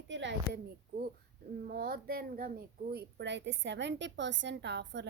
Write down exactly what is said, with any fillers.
అయితే మీకు మోర్ దెన్గా మీకు ఇప్పుడైతే సెవెంటీ పర్సెంట్ ఆఫర్